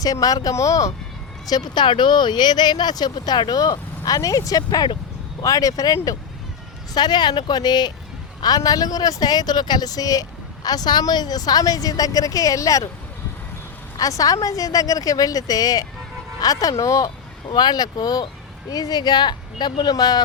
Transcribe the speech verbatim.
వచ్చే మార్గము చెబుతాడు, ఏదైనా చెబుతాడు అని చెప్పాడు వాడి ఫ్రెండ్. సరే అనుకొని ఆ నలుగురు స్నేహితులు కలిసి ఆ స్వామి స్వామీజీ దగ్గరికి వెళ్ళారు. ఆ స్వామీజీ దగ్గరికి వెళితే అతను వాళ్లకు ఈజీగా డబ్బులు మా